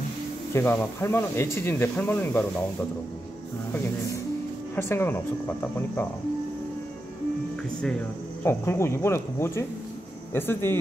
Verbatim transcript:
걔가 아마 팔만 원, 에이치지인데 팔만 원인가로 나온다더라고. 아, 하긴 네. 할 생각은 없을 것 같다 보니까. 글쎄요. 어, 그리고 이번에 그 뭐지? 에스디